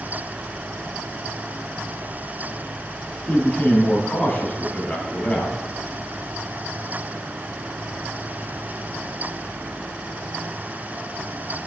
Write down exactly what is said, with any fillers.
He became more cautious with it after that.